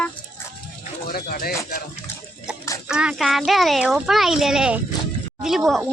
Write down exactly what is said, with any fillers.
ആ കട അതെ ഓപ്പൺ ആയില്ലല്ലേ ഇതില് പോ